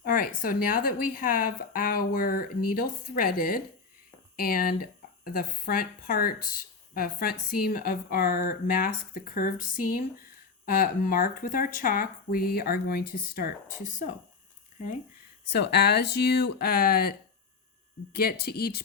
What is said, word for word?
All right, so now that we have our needle threaded and the front part, uh, front seam of our mask, the curved seam, uh, marked with our chalk, we are going to start to sew. Okay, so as you uh, get to each